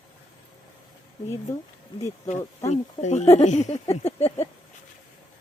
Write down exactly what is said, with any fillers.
Gitu, dito, tamko.